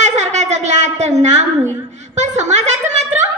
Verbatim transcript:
सारखा जगला तर नाम होईल, पण समाजाचं मात्र